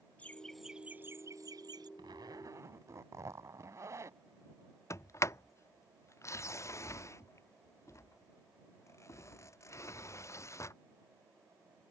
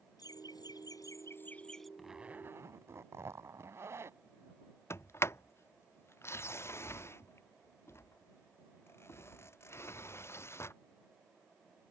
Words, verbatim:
(no speech)